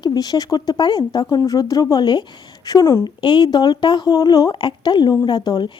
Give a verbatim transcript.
কি বিশ্বাস করতে পারেন? তখন রুদ্র বলে, শুনুন, এই দলটা হলো একটা নোংরা দল,